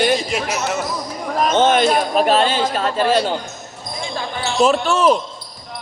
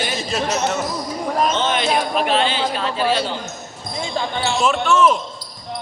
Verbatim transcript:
Oh, magkano? Scatter yan, no? four two.